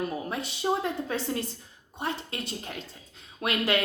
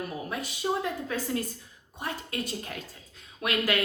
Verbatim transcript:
more. Make sure that the person is quite educated when they